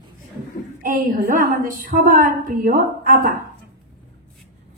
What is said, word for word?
এই হলো আমাদের সবার প্রিয় আপা।